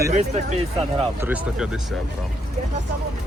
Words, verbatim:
триста п'ятдесят грам. триста п'ятдесят грам.